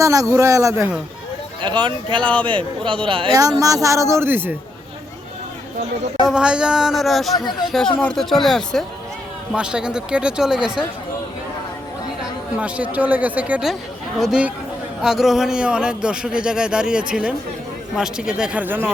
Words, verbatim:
না ঘুরা এলা দেখো এখন খেলা হবে পুরা দৌড়া এখন মাছ আরো দৌড় দিছে তো ভাইজান শেষ মুহূর্তে চলে আসছে মাছটা কিন্তু কেটে চলে গেছে মাছটি চলে গেছে কেটে অধিক আগ্রহ নিয়ে অনেক দর্শক এই জায়গায় দাঁড়িয়েছিলেন মাছটিকে দেখার জন্য